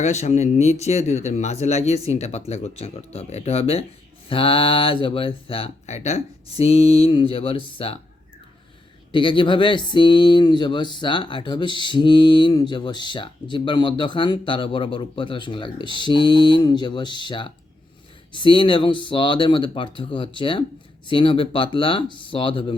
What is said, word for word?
সামনে নিচে দুই দাঁতের মাঝে লাগিয়ে সিনটা পাতলা করে উচ্চারণ করতে হবে। এটা হবে সা জবর সা, এটা সিন জবর সা। ঠিক আছে, কীভাবে সিন জবর সা, এটা হবে শিন জবর সা। জিহ্বার মধ্যখান তার বরাবর উপরতলার সঙ্গে লাগবে, শিন জবর সা। সিন এবং সদের মধ্যে পার্থক্য হচ্ছে সিন হবে পাতলা, সদ হবে